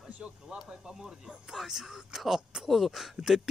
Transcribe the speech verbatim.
Васек, лапай по морде. Толпу, да